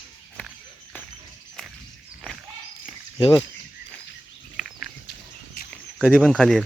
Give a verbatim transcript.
हे बघ कधी पण खाली येईल.